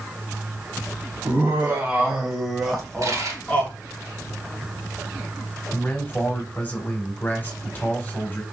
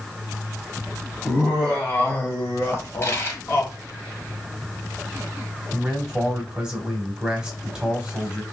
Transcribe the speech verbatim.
A man falls presently and grasps the tall soldier.